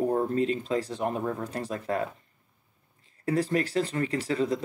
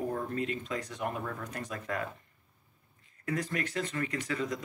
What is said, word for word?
or meeting places on the river, things like that. And this makes sense when we consider that